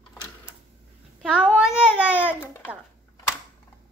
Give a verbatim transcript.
병원에 가야겠다.